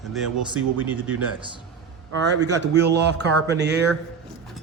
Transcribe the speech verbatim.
and then we'll see what we need to do next. All right, we got the wheel off, carb in the air.